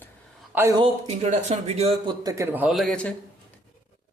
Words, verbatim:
I hope introduction video প্রত্যেকের ভালো লেগেছে।